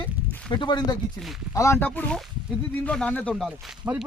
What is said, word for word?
పెట్టుబడిని తగ్గించింది. అలాంటప్పుడు ఇది దీనిలో నాణ్యత ఉండాలి. మరి